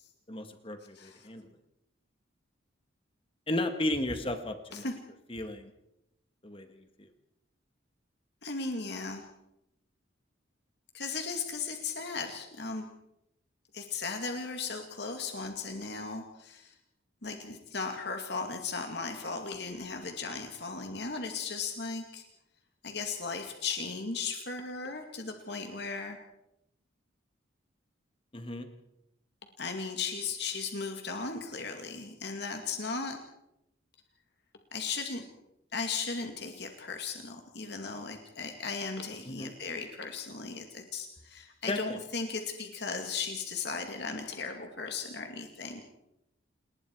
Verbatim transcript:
the most appropriate way to handle it. And not beating yourself up too much for feeling the way that you feel. I mean, yeah, because it is, because it's sad. Um, it's sad that we were so close once, and now, like, it's not her fault, it's not my fault. We didn't have a giant falling out. It's just like, I guess life changed for her to the point where, Mm-hmm. I mean, she's she's moved on clearly, and that's not. I shouldn't. I shouldn't take it personal, even though I I, I am taking it very personally. It, it's. I don't Definitely. think it's because she's decided I'm a terrible person or anything.